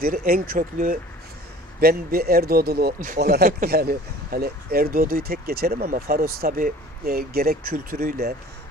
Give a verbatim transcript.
En köklü ben bir Erdoğdulu olarak yani hani Erdoğdu'yu tek geçerim ama Faros tabii e, gerek kültürüyle